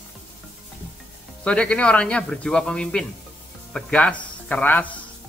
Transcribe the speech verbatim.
Zodiak ini orangnya berjiwa pemimpin, tegas, keras,